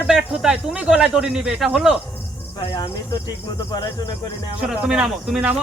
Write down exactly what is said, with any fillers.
ব্যর্থতায় তুমি গলায় দড়ি নিবে, এটা হলো? ভাই আমি তো ঠিক মতো পড়াশোনা করি না। শোনো, তুমি নামো, তুমি নামো।